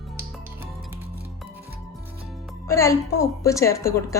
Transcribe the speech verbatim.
ഒരല്പം ഉപ്പ് ചേർത്ത് കൊടുക്കാം.